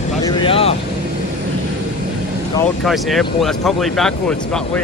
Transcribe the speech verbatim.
Here we are. Gold Coast Airport. That's probably backwards, but we